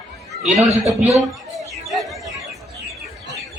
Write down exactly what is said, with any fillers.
University of Lyon.